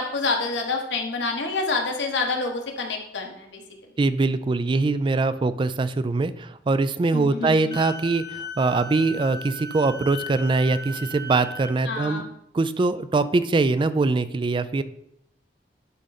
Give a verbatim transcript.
आपको ज़्यादा से ज़्यादा फ्रेंड बनाने हो या ज़्यादा से ज़्यादा लोगों से कनेक्ट करना है बेसिकली। जी, बिल्कुल, यही मेरा फ़ोकस था शुरू में और इसमें हुँ, होता हुँ। ये था कि अ, अभी अ, किसी को अप्रोच करना है या किसी से बात करना है, तो हम हाँ। कुछ तो टॉपिक चाहिए ना बोलने के लिए या फिर